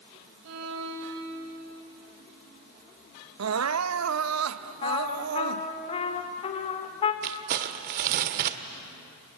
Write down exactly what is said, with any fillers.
(no speech)